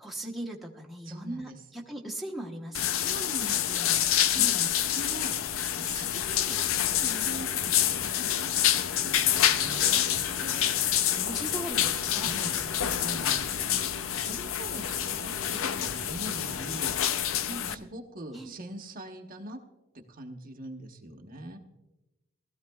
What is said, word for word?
濃すぎるとかね、いそうろんな、なんです。逆に薄いもありますよね。そうなんですよ。そうなんです。それで、あの家庭用だとみりんとか醤油とかっていうのは、こう文字通りですね、もうあの飛び交うんですよね。色とか色であり、なんかすごくええ。繊細だなって感じるんですよね。